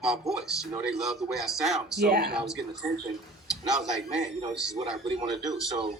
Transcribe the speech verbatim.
my voice. You know, they love the way I sound. So yeah. you know, I was getting attention. And I was like, man, you know, this is what I really want to do. So